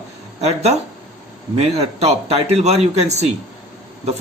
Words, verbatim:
at the main, uh, top title bar you can see